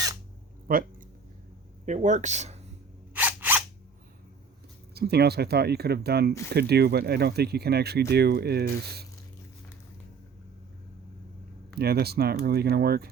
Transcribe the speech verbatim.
but it works. Something else I thought you could have done, could do, but I don't think you can actually do is, yeah, that's not really going to work.